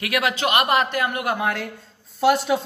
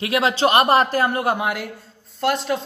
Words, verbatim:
ठीक है बच्चों, अब आते हैं हम लोग हमारे फर्स्ट